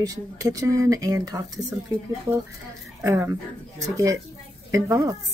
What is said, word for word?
kitchen and talk to some free people um, to get involved.